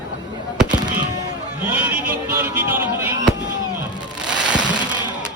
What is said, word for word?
ময়ূরী দত্তর গিটার